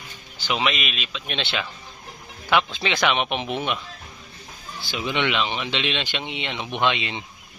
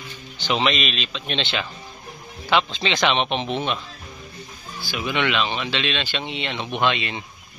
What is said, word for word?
So maililipat nyo na siya. Tapos may kasama pang bunga. So ganun lang, ang dali lang siyang i-ano, buhayin.